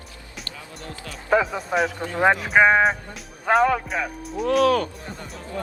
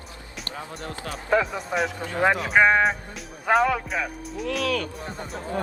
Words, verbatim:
Też dostajesz koszuleczkę za Olkę.